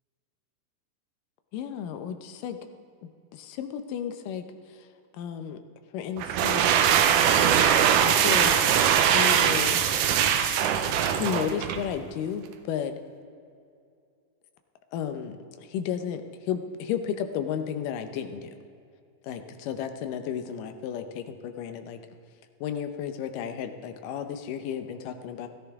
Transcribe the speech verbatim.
Yeah, or just like simple things like, um, for instance, he notice what I do, but um, he doesn't. He'll he'll pick up the one thing that I didn't do. Like, so that's another reason why I feel like taken for granted. Like, one year for his birthday, I had like all this year he had been talking about.